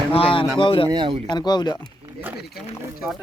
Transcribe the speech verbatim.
എനക്കാവൂല